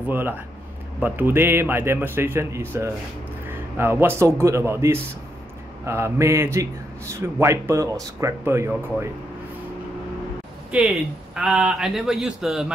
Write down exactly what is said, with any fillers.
Lah. But today my demonstration is uh, uh, what's so good about this uh, magic wiper or scraper you all call it. Okay, uh, I never use the